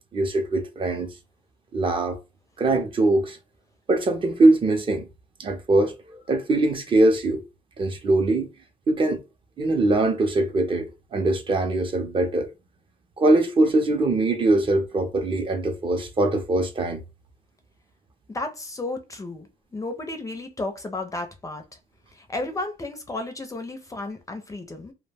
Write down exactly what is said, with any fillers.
You sit with friends, laugh, crack jokes, but something feels missing. At first, that feeling scares you. Then slowly, you can, you know, learn to sit with it, understand yourself better. College forces you to meet yourself properly at the first for the first time. That's so true. Nobody really talks about that part. Everyone thinks college is only fun and freedom,